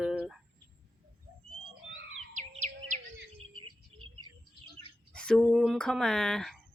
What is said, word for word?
ซูมเข้ามา